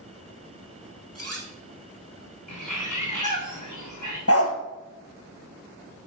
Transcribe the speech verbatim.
(no speech)